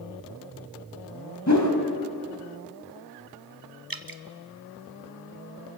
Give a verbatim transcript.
(no speech)